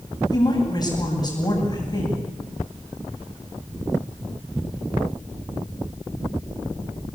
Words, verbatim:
He might risk one this morning, I think.